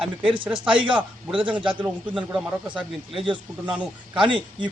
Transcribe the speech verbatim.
ఆమె పేరు చిరస్థాయిగా బుడగజంగ జాతిలో ఉంటుందని కూడా మరొకసారి నేను తెలియజేసుకుంటున్నాను. కానీ ఈ